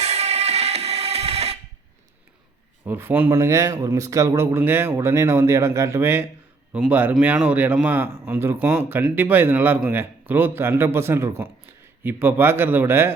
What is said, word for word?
ஒரு ஃபோன் பண்ணுங்கள், ஒரு மிஸ் கால் கூட கொடுங்க, உடனே நான் வந்து இடம் காட்டுவேன். ரொம்ப அருமையான ஒரு இடமா வந்திருக்கோம். கண்டிப்பாக இது நல்லாயிருக்குங்க. க்ரோத் ஹண்ட்ரட் பர்சன்ட் இருக்கும். இப்போ பார்க்குறத விட